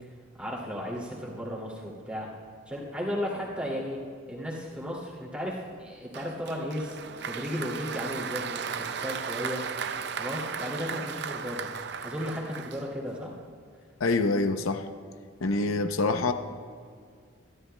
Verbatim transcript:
اعرف لو عايز اسافر بره مصر وبتاع. عشان عايز اقول لك حتى يعني الناس في مصر، انت عارف انت عارف طبعا ايه التدريج الوظيفي عامل ازاي شويه، تمام؟ بعد كده تخش تجاره، اظن حتى في التجاره كده صح؟ ايوه ايوه صح. يعني بصراحة